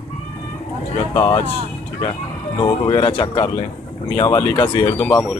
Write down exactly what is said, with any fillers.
ठीक है, ताज, ठीक है, नोक वगैरह चेक कर लें। मियाँ वाली का ज़ेर दुम्बा मुर्ग